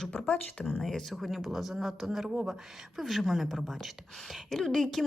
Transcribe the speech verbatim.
Пробачите мене, я сьогодні була занадто нервова, ви вже мене пробачите. І люди, які